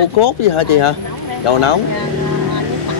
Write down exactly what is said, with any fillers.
Cốt gì hả chị hả? Dầu nóng.